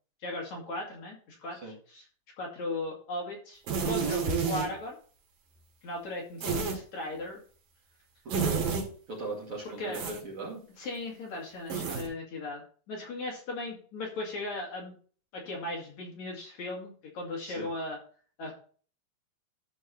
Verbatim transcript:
Já agora são quatro, né? Os quatro. Sim. Os quatro hobbits. O outro, o Aragorn, que na altura é conhecido como Strider. Ele estava a tentar esconder a identidade? Sim, tentar esconder a identidade. Mas conhece também, mas depois chega a, aqui a mais de vinte minutos de filme, que é quando eles chegam a, a